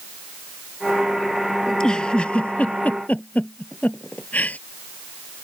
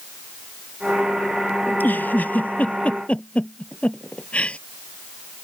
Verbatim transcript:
(no speech)